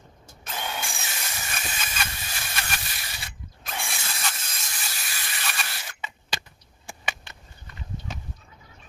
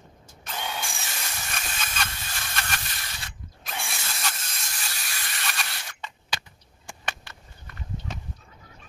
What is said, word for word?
(no speech)